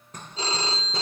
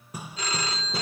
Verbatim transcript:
(no speech)